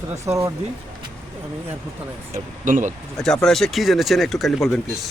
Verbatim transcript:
ধন্যবাদ। আচ্ছা, আপনারা এসে কি জেনেছেন একটু কাইন্ডলি বলবেন প্লিজ।